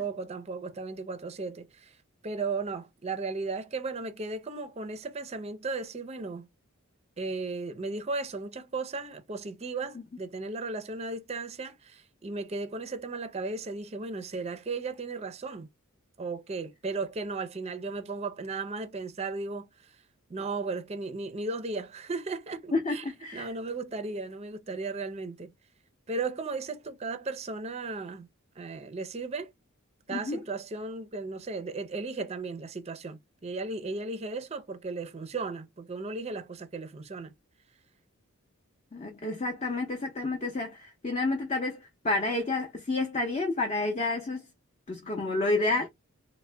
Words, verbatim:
Tampoco, tampoco, está veinticuatro siete. Pero no, la realidad es que, bueno, me quedé como con ese pensamiento de decir, bueno, eh, me dijo eso, muchas cosas positivas de tener la relación a distancia y me quedé con ese tema en la cabeza y dije, bueno, ¿será que ella tiene razón? ¿O qué? Pero es que no, al final yo me pongo a- nada más de pensar, digo, no, pero es que ni, ni, ni dos días. No, no me gustaría, no me gustaría realmente. Pero es como dices tú, cada persona eh, le sirve, cada Ujú. situación, que no sé, de- e- elige también la situación. Y ella, eli- ella elige eso porque le funciona, porque uno elige las cosas que le funcionan. Eh, Exactamente, exactamente. O sea, finalmente tal vez para ella sí está bien, para ella eso es pues como lo ideal,